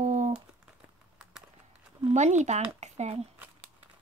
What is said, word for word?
more money bank thing.